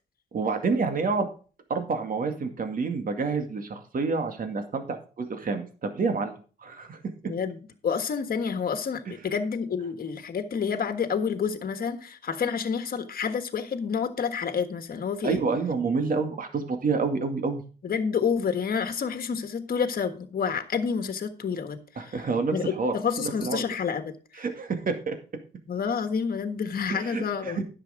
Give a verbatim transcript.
وبعدين يعني إيه أقعد أربع مواسم كاملين باجهّز لشخصية عشان أستمتع في الجزء الخامس، طب ليه يا معلم؟ بجد وأصلًا ثانية هو أصلًا بجد ال ال الحاجات اللي هي بعد أول جزء مثلًا حرفيًا عشان يحصل حدث واحد بنقعد تلات حلقات مثلًا، اللي هو في إيه؟ أيوه، أيوه، مملة أوي وأحداث بطيئة أوي، أوي، أوي. بجد over يعني أنا أصلًا ما باحبش المسلسلات الطويلة بسببه، هو عقّدني المسلسلات الطويلة بجد، هو أنا نفس بقيت الحوار، تخصُص نفس خمستاشر الحوار. حلقة بجد. والله العظيم بجد حاجة صعبة.